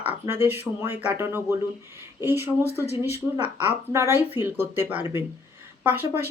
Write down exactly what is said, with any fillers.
আপনাদের সময় কাটানো বলুন, এই সমস্ত জিনিসগুলো না আপনারাই ফিল করতে পারবেন। পাশাপাশি